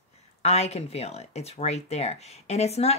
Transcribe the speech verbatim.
I can feel it. It's right there. And it's not